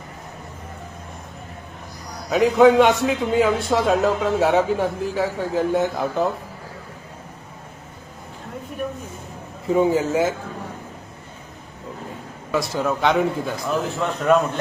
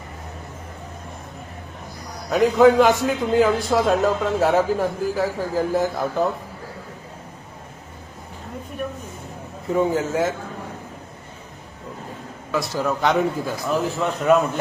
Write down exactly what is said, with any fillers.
आनी खंय नासली तुमी अविश्वास हाडल्या उपरांत घरा बी नासली काय खंय गेल्ल्यात आउट ऑफ फिरोंक गेल्ल्यात? अविश्वास ठराव कारण कितें आसता? अविश्वास ठराव म्हटल्यार